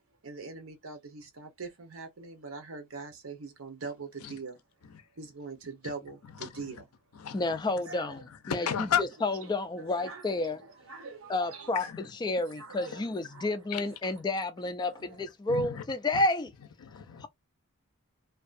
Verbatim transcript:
and the enemy thought that he stopped it from happening, but I heard God say he's going to double the deal. He's going to double the deal. Now, hold on. Now, you just hold on right there, uh, Prophet Sherry, because you is dibbling and dabbling up in this room today.